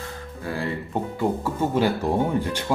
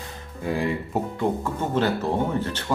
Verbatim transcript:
복도 끝부분에 또 이제